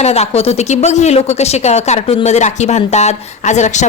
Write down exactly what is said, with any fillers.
दाखवत होते की बघ हे लोक कसे कार्टूनमध्ये राखी बांधतात, आज रक्षा